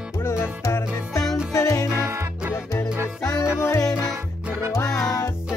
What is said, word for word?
Por las tardes tan serenas, por las verdes almorenas, me robaste